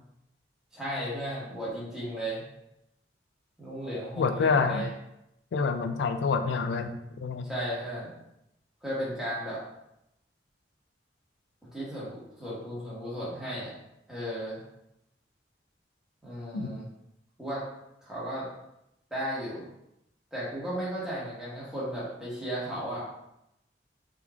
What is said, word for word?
ใช่เพื่อนบวชจริงๆเลยลุงเหลืองห่บวชเพื่อมเหลืองเลยเพื่อแบบเหมือนไถ่โทษเนี่ยเพื่อนใช่เพื่อนเพื่อเป็นการแบบอุทิศส่วนส่วนบุญส่วนกุศลให้เอออืมกูว่าเขาก็ได้อยู่แต่กูก็ไม่เข้าใจเหมือนกันนะคนแบบไปเชียร์เขาอ่ะ